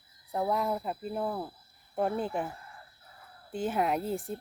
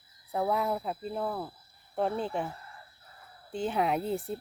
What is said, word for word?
สว่างแล้วค่ะพี่น้องตอนนี้ก็ตีห้ายี่สิบ